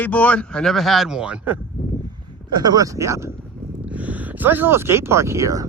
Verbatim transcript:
skateboard? I never had one. Yep. It's a nice little skate park here.